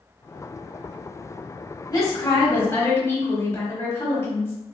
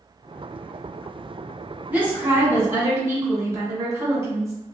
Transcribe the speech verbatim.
This cry was uttered equally by the Republicans.